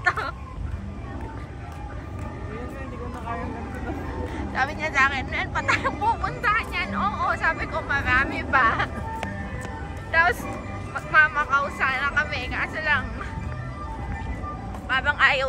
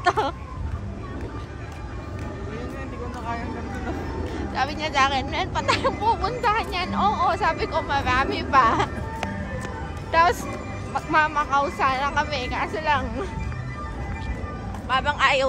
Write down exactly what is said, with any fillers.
to. Yun nga, hindi ko na kayang lang dito. Sabi niya sa akin, meron pa tayong pupuntahan yan. Oo, sabi ko marami pa. Tapos magmamakaw sana kami, kaso lang habang ayaw